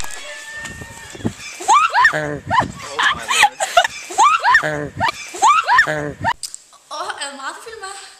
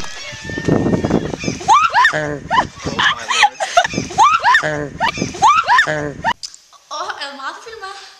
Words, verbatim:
Oh, El Mato filmar.